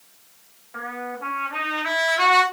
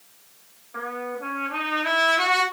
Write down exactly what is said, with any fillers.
(no speech)